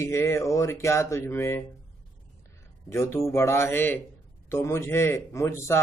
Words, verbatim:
है और क्या तुझमें, जो तू बड़ा है तो मुझे मुझसा